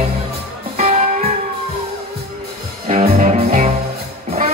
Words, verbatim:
(no speech)